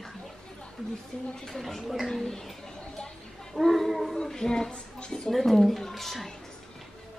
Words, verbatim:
десять часов школьный. пять часов. Но это мне не мешает.